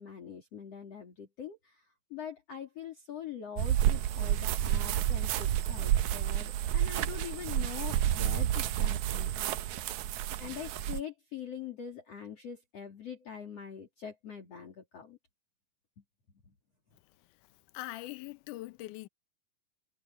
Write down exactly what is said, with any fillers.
management and everything. But I feel so lost with all the apps and tips out there, and I don't even know where to start sometimes. And I hate feeling this anxious every time I check my bank account. I totally